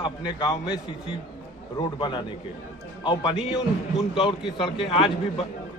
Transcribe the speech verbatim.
अपने गांव में सीसी रोड बनाने के, और बनी उन उन दौर की सड़कें आज भी